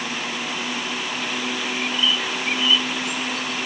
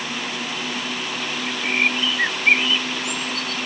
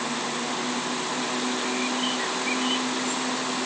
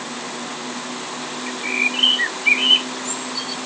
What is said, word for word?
(no speech)